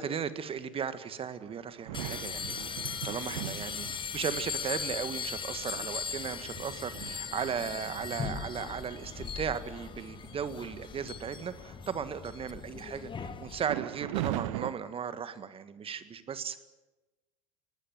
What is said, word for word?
خلينا نتفق اللي بيعرف يساعد وبيعرف يعمل حاجة يعملها، طالما إحنا يعني مش ه مش هتتعبنا أوي، مش هتأثّر على وقتنا، مش هتأثّر على على على على الاستمتاع بال بالجو الأجازة بتاعتنا، طبعًا نقدر نعمل أي حاجة ونساعد الغير، ده طبعًا نوع من أنواع الرحمة، يعني مش مش بس